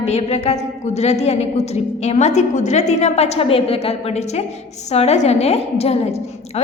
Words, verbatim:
બે પ્રકાર છે, કુદરતી અને કૃત્રિમ. એમાંથી કુદરતીના પાછા બે પ્રકાર પડે છે, સળજ અને જલજ. હવે